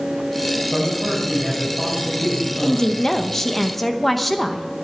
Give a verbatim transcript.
Indeed no, she answered, why should I?